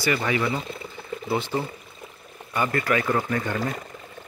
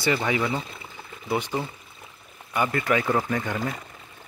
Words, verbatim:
से भाई बहनों दोस्तों, आप भी ट्राई करो अपने घर में